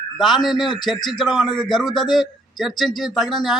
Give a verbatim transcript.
దానిని చర్చించడం అనేది జరుగుతుంది. చర్చించి తగిన న్యాయం